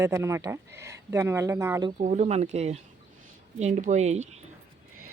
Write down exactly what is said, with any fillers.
లేదనమాట. దానివల్ల నాలుగు పువ్వులు మనకి ఎండిపోయాయి.